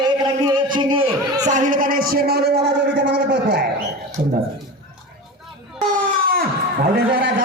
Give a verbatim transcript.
एक रंगी एक शिंगी साहिल गणेश शेनवडेवाला जोडीचा मागणं पळतोय सुंदर